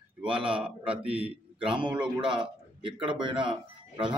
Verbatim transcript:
ఇవాళ ప్రతి గ్రామంలో కూడా ఎక్కడ పోయినా ప్రధాన